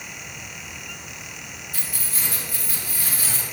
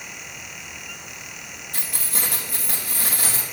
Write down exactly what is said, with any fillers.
(no speech)